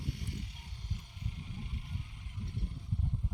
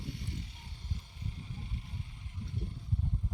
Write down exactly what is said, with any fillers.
(no speech)